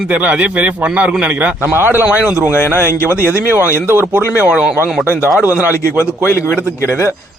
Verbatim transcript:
தெரியல, அதே பெரிய ஃபன்னா இருக்கும்னு நினைக்கிறேன். நம்ம ஆடுலாம் வாங்கி வந்துருவோங்க. ஏன்னா இங்க வந்து எதுவுமே வாங்க எந்த ஒரு பொருளுமே வாங்க மாட்டோம். இந்த ஆடு வந்து நாளைக்கு வந்து கோயிலுக்கு விடுறதுக்கு கிடையாது.